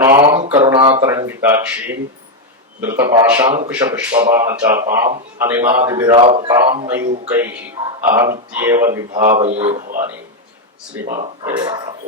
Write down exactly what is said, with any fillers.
नाम करुणातरंगिताक्षीं धृतपाशांकुशपुष्पबाणचापाम् अनिमादिविरावतां मयूकैः अहमित्येव विभावये भवानी। श्रीमात्रे नमः।